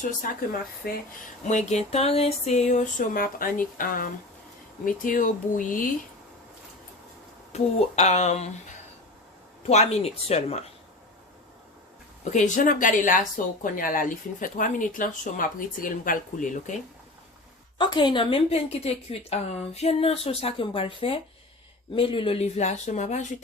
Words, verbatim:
So ça que m'a fait, moi gen temps rincer yo, so m'a anik um mettez au bouilli pour um trois minutes seulement. OK, je n'ai regardé là so konya la li fin fait trois minutes là, so m'a retirer le bral couler, OK? OK, nan même peine qui était cuite, euh viande nan so ça que m'bral faire, mais l'huile olive là, so m'a pas ajouter